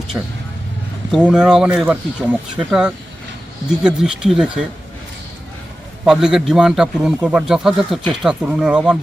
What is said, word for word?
তরুণেরা মানে এবার কি চমক, সেটা দিকে দৃষ্টি রেখে পাবলিকের ডিমান্ডটা পূরণ করবার যথাযথ চেষ্টা তরুণের আহ্বান